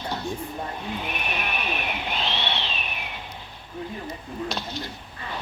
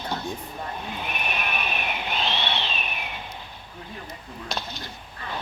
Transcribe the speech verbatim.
ดิฟพื้นที่ตรงนี้คือบริเวณชั้นหนึ่ง